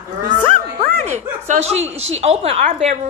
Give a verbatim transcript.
Stop burning. So she she opened our bedroom